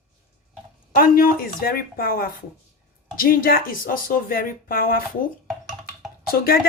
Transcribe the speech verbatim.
Onion is very powerful. Ginger is also very powerful. Together